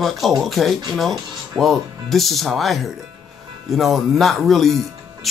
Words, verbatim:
Like, oh, okay, you know, well, this is how I heard it. You know, not really